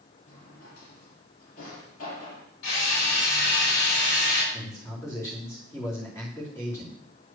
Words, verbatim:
In his compositions, he was an active agent.